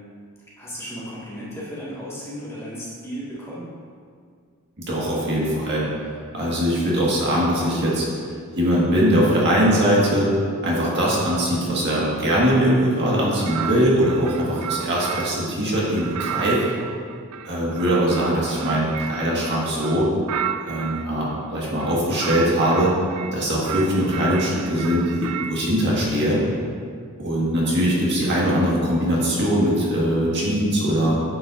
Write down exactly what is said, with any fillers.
Hast du schon mal Komplimente für dein Aussehen oder deinen Stil bekommen? Doch, auf jeden Fall. Also, ich würde auch sagen, dass ich jetzt jemand bin, der auf der einen Seite einfach das anzieht, was er gerne irgendwie gerade anziehen will oder auch einfach das erstbeste T-Shirt irgendwie greift. Äh, würde aber sagen, dass ich meinen Kleiderschrank so, ähm, ja, sage ich mal, aufgestellt habe, dass da auch wirklich nur Kleidungsstücke sind, die wo ich hinter stehe. Und natürlich gibt es die eine oder andere Kombination mit, äh, Jeans oder